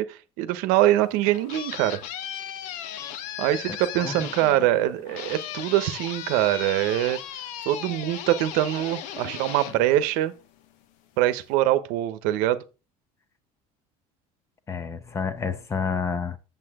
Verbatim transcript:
E no final ele não atendia ninguém, cara. Aí você fica pensando, cara, é, é tudo assim, cara. É, todo mundo tá tentando achar uma brecha pra explorar o povo, tá ligado? É, essa, essa